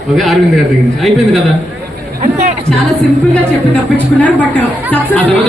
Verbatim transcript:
Okay Arvind గారి దగ్గర అయిపోయింది కదా. అంటే చాలా సింపుల్ గా చెప్పి తప్పించుకున్నారు బట్